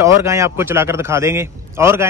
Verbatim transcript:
और गायें आपको चलाकर दिखा देंगे और गायें